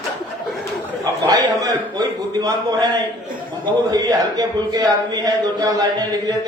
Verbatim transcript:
अब भाई हमें कोई बुद्धिमान तो है नहीं, हम बहुत ही हल्के फुल्के आदमी है, दो चार लाइनें लिख लेते